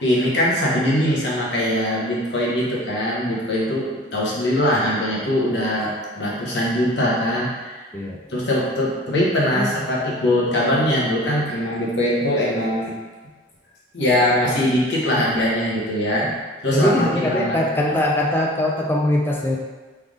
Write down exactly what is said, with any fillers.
Ini kan saat ini nih sama kayak Bitcoin gitu kan. Bitcoin tuh tahu sendirilah harganya tuh udah ratusan juta kan. Iya. Terus tapi pernah sempat ikut kabarnya dulu kan emang Bitcoin tuh emang ya masih dikit lah harganya gitu ya. Terus ini kata kata kata kata komunitas ya.